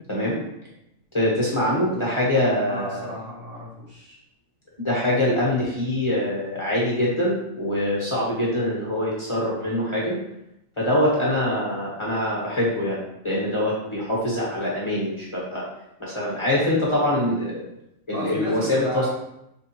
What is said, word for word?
تمام. ت- تسمع عنه؟ ده حاجة، لا الصراحة ما اعرفوش. ده حاجة الأمن فيه آه، عالي جدا، وصعب جدا إن هو يتسرب منه حاجة. فدوت أنا أنا بحبه يعني، لأن دوت بيحافظ على أماني. مش ببقى مثلا، عارف أنت طبعا، اه ال- في ناس الوسائل التواصل. بتبقى